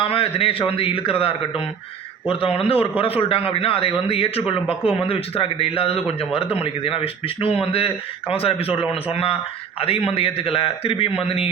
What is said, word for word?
நாம தினேஷை வந்து இழுக்கிறதா இருக்கட்டும், ஒருத்தவங்க வந்து ஒரு குறை சொல்லிட்டாங்க அப்படின்னா அதை வந்து ஏற்றுக்கொள்ளும் பக்குவம் வந்து விசித்ரா கிட்ட இல்லாதது கொஞ்சம் வருத்தம் அளிக்குது. ஏன்னா விஷ் விஷ்ணுவும் வந்து கமல் சார் எபிசோடில் ஒன்று சொன்னால் அதையும் வந்து ஏற்றுக்கலை, திருப்பியும் வந்து நீ